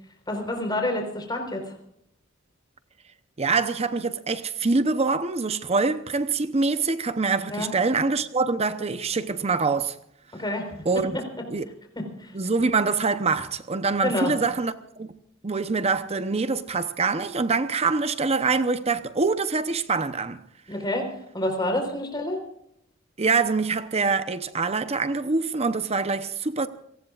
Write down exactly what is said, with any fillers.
Was, was ist denn da der letzte Stand jetzt? Ja, also ich habe mich jetzt echt viel beworben, so Streuprinzipmäßig, habe mir einfach die Ja, Stellen angeschaut und dachte, ich schicke jetzt mal raus. okay. Und so wie man das halt macht. Und dann waren viele Genau. Sachen, dabei, wo ich mir dachte, nee, das passt gar nicht. Und dann kam eine Stelle rein, wo ich dachte, oh, das hört sich spannend an. Okay. Und was war das für eine Stelle? Ja, also mich hat der H R-Leiter angerufen und das war gleich super